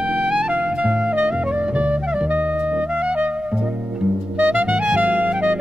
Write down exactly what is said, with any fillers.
(no speech)